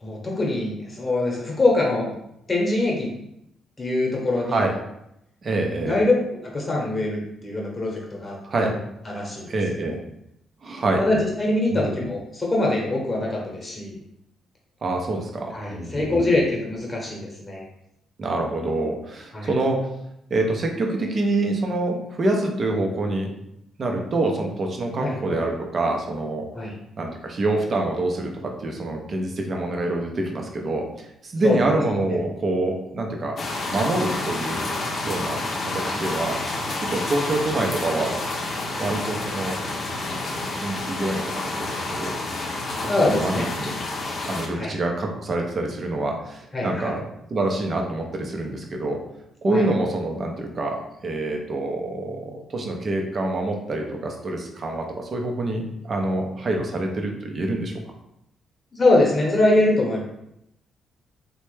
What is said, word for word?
ほう、特にそうです、福岡の天神駅っていうところにはい。ええええ。街路樹をたくさん植えるっていうようなプロジェクトがあっはい。あったらしいんええですね。ええ。はい。ただ実際に見に行った時うん。も、そこまで多くはなかったですしああ、そうですか。はい、うんうん。成功事例っていうのは難しいですね。なるほど。はい。その、えっと、積極的にその増やすという方向になると、その土地のはい。確保であるとか、その、はい。なんていうか、費用負担をどうするとかっていうその現実的な問題が色々出てきますけど、すでにあそうですね。るものをこう、なんていうか、守るというような形では、結構東京都内とかは、割とその人気業者なんですけど、そうですね。あの、あの、緑はい。地が確保されてたりするのは、なんかはいはい。素晴らしいなと思ったりするんですけど、こういうのはい。もその、なんていうか、えっと、都市の景観を守ったりとか、ストレス緩和とか、そういう方向にあの、配慮されてると言えるんでしょうか？そうですね、それは言えると思い